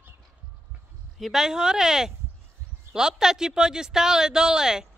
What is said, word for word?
Hýbaj hore. Lopta ti pôjde stále dole.